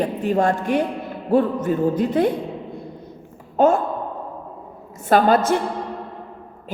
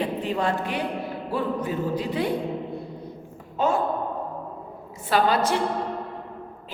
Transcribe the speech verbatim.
व्यक्तिवाद के गुण विरोधी थे और सामाजिक